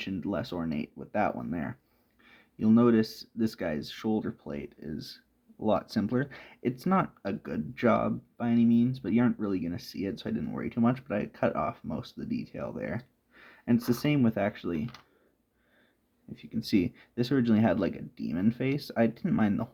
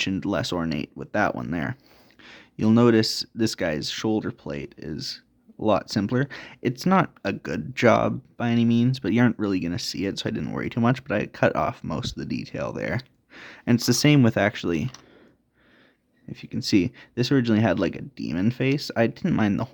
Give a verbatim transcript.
less ornate with that one there. You'll notice this guy's shoulder plate is a lot simpler. It's not a good job by any means, but you aren't really going to see it, so I didn't worry too much, but I cut off most of the detail there. And it's the same with actually, if you can see, this originally had like a demon face. I didn't mind the